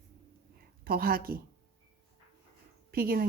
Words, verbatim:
더하기. 비기는